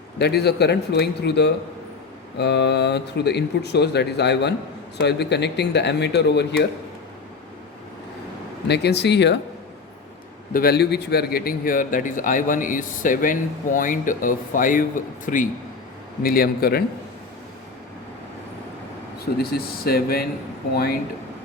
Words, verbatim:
that is a current flowing through the uh, through the input source, that is I one. So I'll be connecting the ammeter over here, and I can see here the value which we are getting here, that is I one, is seven point five three milliamp current. So this is seven point